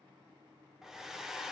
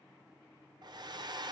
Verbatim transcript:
(no speech)